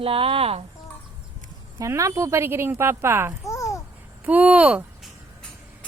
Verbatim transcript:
என்ன பூ பறிக்கிறீங்க பாப்பா? பூ